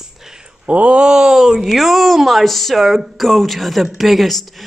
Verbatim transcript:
Oh, you, my sir goat, are the biggest.